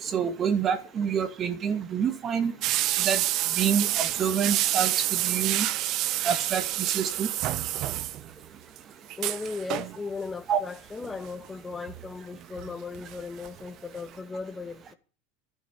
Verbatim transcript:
So, going back to your painting, do you find that being observant helps with viewing abstract pieces too? In a way, yes, even in abstraction, I'm also drawing from visual memories or emotions that are triggered by observation.